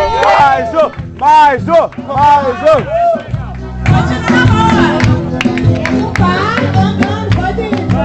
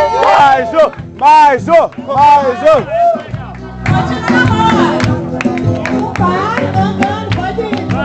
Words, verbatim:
Mais um, mais um, mais um. Continua na hora.